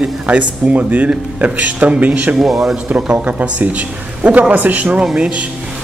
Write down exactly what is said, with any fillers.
a espuma dele, é porque também chegou a hora de trocar o capacete. O capacete normalmente